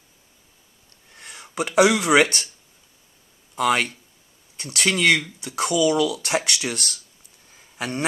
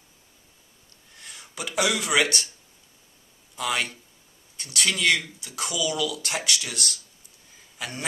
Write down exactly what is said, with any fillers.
But over it, I continue the choral textures, and